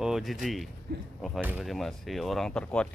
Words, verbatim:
Oh, Gigi. Oh, ayo aja Mas. Si orang terkuat